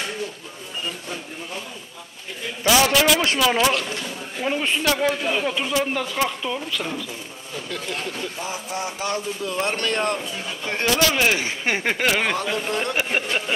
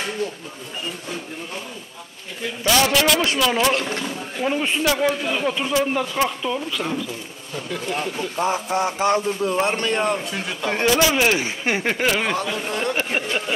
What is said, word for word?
Daha doymamış mı onu? Onun üstünde koyduk, oturduğunda kalktı oğlum senin sonra. Kaldırdığı var mı ya? Öyle mi? Kaldırdığı.